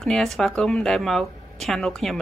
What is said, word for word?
Welcome to my channel.